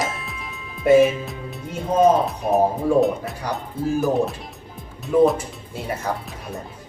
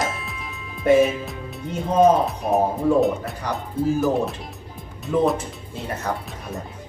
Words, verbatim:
เป็นยี่ห้อของโหลดนะครับโหลดโหลดนี่นะครับ